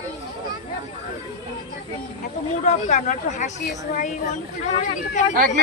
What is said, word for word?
এত mood of কেন? একটু হাসি স্মাইল